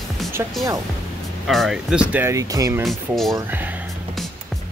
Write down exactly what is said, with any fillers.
Check me out. Alright, this daddy came in for